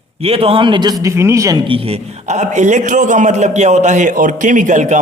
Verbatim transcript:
ये तो हमने जस्ट डिफिनीशन की है। अब इलेक्ट्रो का मतलब क्या होता है और केमिकल का